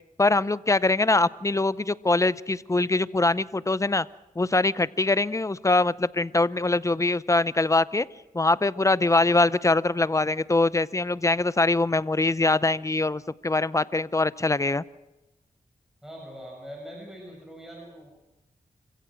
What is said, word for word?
पर हम लोग क्या करेंगे ना, अपनी लोगों की जो कॉलेज की स्कूल की जो पुरानी फोटोज है ना, वो सारी इकट्ठी करेंगे, उसका मतलब प्रिंट आउट मतलब जो भी है उसका निकलवा के वहां पे पूरा दीवार दीवार पे चारों तरफ लगवा देंगे। तो जैसे ही हम लोग जाएंगे तो सारी वो मेमोरीज याद आएंगी और उस सब के बारे में बात करेंगे तो और अच्छा लगेगा। हाँ प्रभा, मैं मैं भी वही सोच रहा हूँ यार।